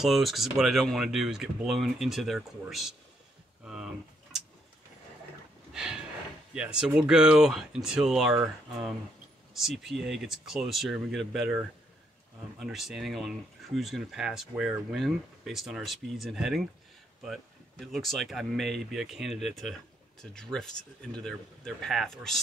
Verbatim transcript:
close, because what I don't want to do is get blown into their course. Um, yeah, so we'll go until our um, C P A gets closer and we get a better um, understanding on who's going to pass where when based on our speeds and heading. But it looks like I may be a candidate to, to drift into their, their path or